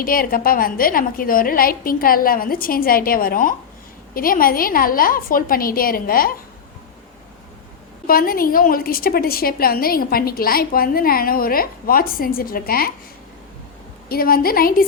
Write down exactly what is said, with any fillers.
இதே இருக்கப்ப வந்து நமக்கு இது ஒரு லைட் பிங்க் கலரில் வந்து சேஞ்ச் ஆகிட்டே வரும். இதே மாதிரி நல்லா ஃபோல்ட் பண்ணிகிட்டே இருங்க. இப்போ வந்து நீங்கள் உங்களுக்கு இஷ்டப்பட்ட ஷேப்பில் வந்து நீங்கள் பண்ணிக்கலாம். இப்போ வந்து நான் ஒரு வாட்ச் செஞ்சிட்ருக்கேன். இது வந்து நைன்டி